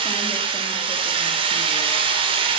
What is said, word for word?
Find destination to